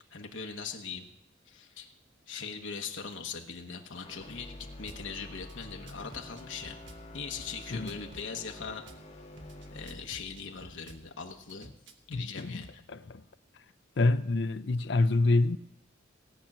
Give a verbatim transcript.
Hani böyle nasıl diyeyim? Şehir bir restoran olsa bilinen falan çok iyi. Gitmeye tenezzül bile etmem de böyle arada kalmış ya. Niyeyse çekiyor böyle bir beyaz yaka e, şeyliği var üzerimde. Alıklı. Gideceğim yani. Sen e, hiç Erzurum'da yedin?